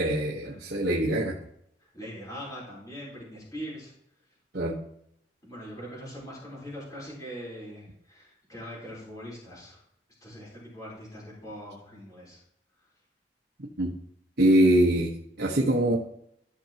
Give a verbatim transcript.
Eh, no sé, Lady Gaga. Lady Gaga también, Britney Spears. Claro. Bueno, yo creo que esos son más conocidos casi que, que, que los futbolistas. Estos, este tipo de artistas de pop inglés. Ujú. Y así como